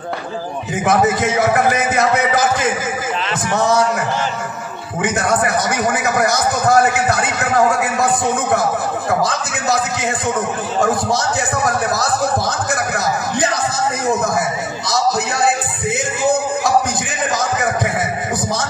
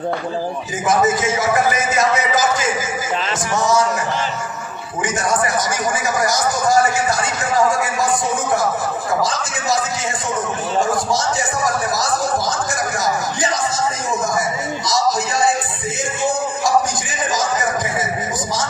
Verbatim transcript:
एक बार देखिए yorker length यहाँ पे डॉट के उस्मान पूरी तरह से हावी होने का प्रयास तो था, लेकिन तारीफ करना होगा गेंदबाज सोनू का। कमाल की गेंदबाजी की है सोनू, और उस्मान जैसा बल्लेबाज को बांध कर रखना यह आसान नहीं होता है। आप भैया एक शेर को अब पिंजरे में बांध कर रखे हैं। उस्मान